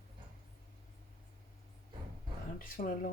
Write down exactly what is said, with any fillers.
Antes solo